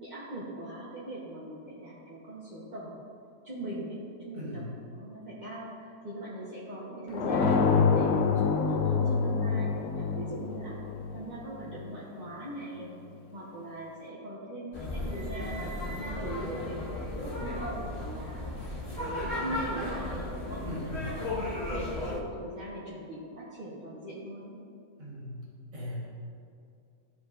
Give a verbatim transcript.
bị áp lực quá cái việc mà mình phải đạt cái con số tổng trung bình ấy, trung bình tổng Ừm. nó nó phải cao thì bạn ấy sẽ có những cái thời gian để tập trung vào nó trong tương lai. Ví dụ như là tham gia các hoạt động ngoại khóa này, hoặc là sẽ có thêm những cái thời gian để mà trao đổi với các đối tác, hoặc là, ờ, bạn ấy nghĩ là bạn ấy có thể có đủ thời gian để chuẩn bị phát triển toàn diện hơn. Ừm, à.